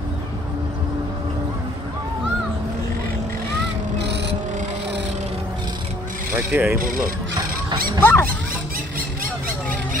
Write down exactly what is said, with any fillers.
Right there, Abel, look.